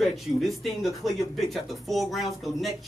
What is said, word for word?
stretch you. This thing will clear your bitch after four rounds, go neck